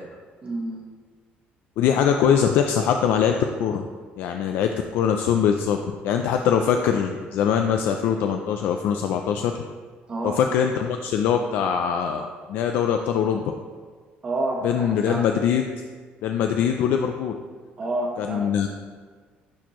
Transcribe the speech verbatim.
ودي حاجه كويسه بتحصل حتى مع لعيبه الكوره، يعني لعيبه الكوره نفسهم بيتصابوا. يعني انت حتى لو فاكر زمان مثلا ألفين وتمنتاشر او ألفين وسبعتاشر، لو اه فاكر انت الماتش اللي هو بتاع نهائي دوري ابطال اوروبا اه بين ريال مدريد ريال مدريد وليفربول، اه كان فاهم.